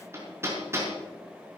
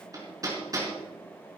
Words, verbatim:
(no speech)